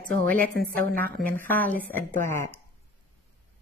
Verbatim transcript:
ولا تنسونا من خالص الدعاء.